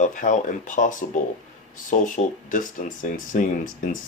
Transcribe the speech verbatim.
of how impossible social distancing seems in